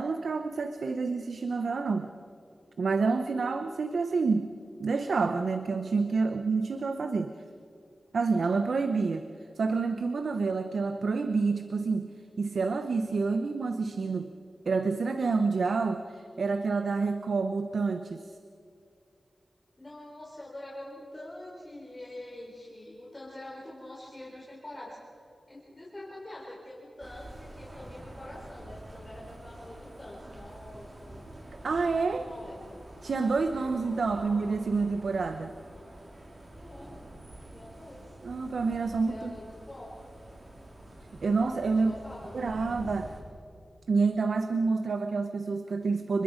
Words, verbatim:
eu não ficava muito satisfeita de assistir novela, não. Mas no final, sempre assim, deixava, né? Porque eu não tinha o que, não tinha o que ela fazer. Assim, ela proibia. Só que eu lembro que uma novela que ela proibia, tipo assim, e se ela visse eu e minha irmã assistindo, era a Terceira Guerra Mundial, era aquela da Record, Mutantes. Nossa, eu adorava Mutantes, gente. Mutantes era muito bom, assistia duas temporadas. Esse disco é baseado, porque Mutantes tinha também no coração, né? Então era chamado Mutantes, não. Ah, é? Tinha dois nomes então, a primeira e a segunda temporada. Ah, pra mim era só Mutantes. Eu não sei, eu lembrava. E ainda mais quando mostrava aquelas pessoas com aqueles poderes.